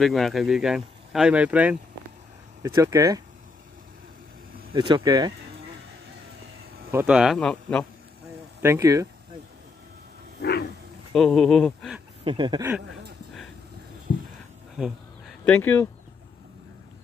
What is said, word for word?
Big mga kaibigan. Hi my friend. It's okay? It's okay? Photo ah? No? No? Thank you. Oh. Thank you.